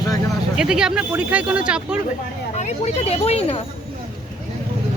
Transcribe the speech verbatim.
এতে কি আপনার পরীক্ষায় কোনো চাপ পড়বে? আমি পরীক্ষা দেবই না।